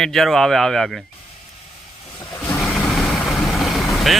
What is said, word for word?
જ્યારે આવે આવે આગળ